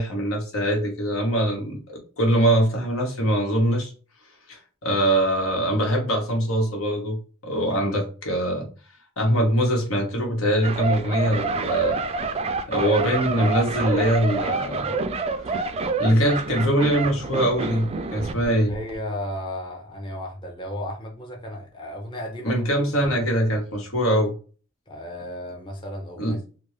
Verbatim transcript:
من نفسي عادي كده، أمّا كل مرّة أفتحها من نفسي ما أظنش. آآ أنا باحب عصام صاصا برضه، وعندك آه، أحمد موزة سمعت له بيتهيأ لي كام أغنية ال هو باين إنه منزّل اللي هي ال اللي كانت كان في أغنية مشهورة أوي دي، كان اسمها اللي إيه؟ هي أنهي واحدة؟ اللي هو أحمد موزة كان أغنية قديمة من كام برضه. سنة كده كانت مشهورة أوي. آه مثلا ل أغنية